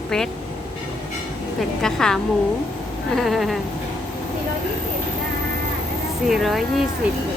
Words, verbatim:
เป็ดเป็ดกระขาหมูสี่ร้อยยี่สิบ